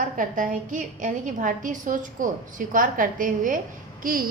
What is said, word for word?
करता है कि यानी कि भारतीय सोच को स्वीकार करते हुए कि